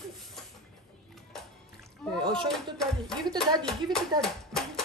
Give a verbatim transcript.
Okay, oh, show it to daddy. Give it to daddy. Give it to daddy.